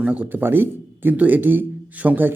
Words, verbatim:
গণনা করতে পারি, কিন্তু এটি সংখ্যায়